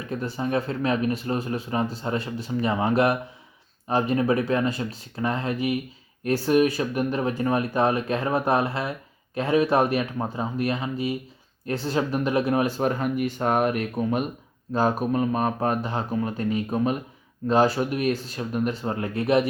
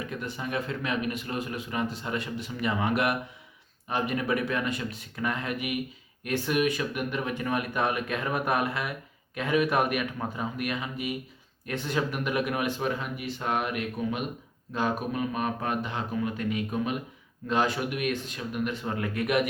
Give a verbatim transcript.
ਕਰਕੇ ਦੱਸਾਂਗਾ। ਫਿਰ ਮੈਂ ਆਪ ਜੀ ਨੇ ਸਲੋ ਸਲੋ ਸੁਰਾਂ 'ਤੇ ਸਾਰਾ ਸ਼ਬਦ ਸਮਝਾਵਾਂਗਾ। ਆਪ ਜੀ ਨੇ ਬੜੇ ਪਿਆਰ ਨਾਲ ਸ਼ਬਦ ਸਿੱਖਣਾ ਹੈ ਜੀ। ਇਸ ਸ਼ਬਦ ਅੰਦਰ ਵੱਜਣ ਵਾਲੀ ਤਾਲ ਕਹਿਰਵਾ ਤਾਲ ਹੈ। ਕਹਿਰਵੇ ਤਾਲ ਦੀਆਂ ਅੱਠ ਮਾਤਰਾ ਹੁੰਦੀਆਂ ਹਨ ਜੀ। ਇਸ ਸ਼ਬਦ ਅੰਦਰ ਲੱਗਣ ਵਾਲੇ ਸਵਰ ਹਨ ਜੀ ਸਾ, ਰੇ ਕੋਮਲ, ਗਾ ਕੋਮਲ, ਮਾ, ਪਾ, ਧਾ ਕੋਮਲ ਅਤੇ ਨੀ ਕੋਮਲ। ਗਾ ਸ਼ੁੱਧ ਵੀ ਇਸ ਸ਼ਬਦ ਅੰਦਰ ਸਵਰ ਲੱਗੇਗਾ ਜੀ।